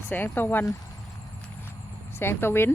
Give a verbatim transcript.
แสงตะวันแสงตะเว้น